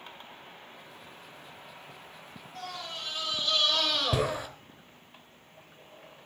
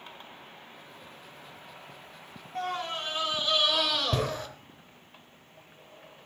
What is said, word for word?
(no speech)